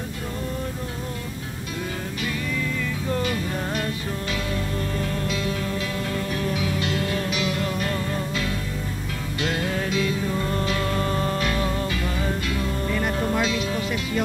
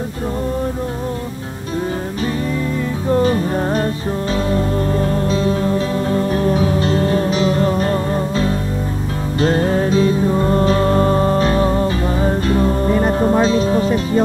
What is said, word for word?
el trono de mi corazón. Ven y toma el trono. Ven a tomar mis posesiones.